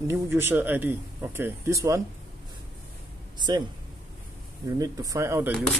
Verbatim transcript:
new user I D. Okay, this one same, you need to find out the user